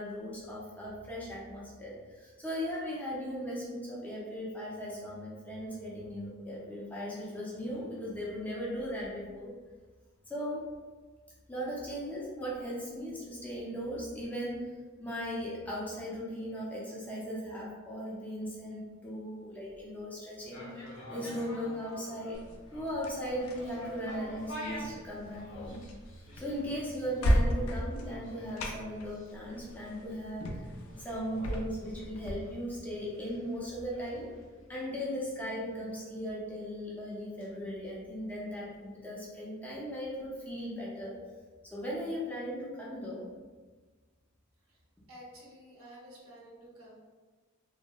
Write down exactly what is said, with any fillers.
roots of a fresh atmosphere. So here we had new investments of air purifiers. I saw my friends getting new air purifiers, which was new because they would never do that before. So lot of changes. What helps me is to stay indoors. Even my outside routine of exercises have all been sent to like indoor stretching. There's no going outside. Go outside, you'll have to run errands, please come back home. So in case you are planning to come, plan to have some indoor plants, plan to have some things which will help you stay in most of the time until the sky becomes clear till early February. I think then that would be the springtime where it would feel better. So when are you planning to come though? Actually, I was planning to come.